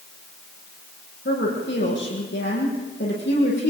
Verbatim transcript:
Herbert feels, she began, that if you refuse